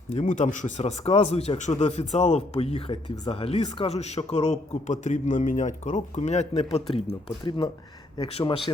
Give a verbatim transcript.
Йому там щось розказують, якщо до офіціалів поїхати, взагалі скажуть, що коробку потрібно міняти. Коробку міняти не потрібно. Потрібно, якщо машина